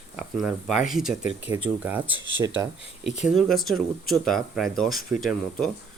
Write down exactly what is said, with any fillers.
আপনার বার্হি জাতের খেজুর গাছ, সেটা এই খেজুর গাছটার উচ্চতা প্রায় দশ ফিটের মতো